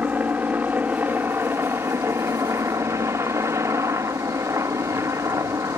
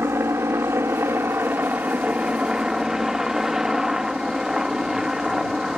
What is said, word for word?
(no speech)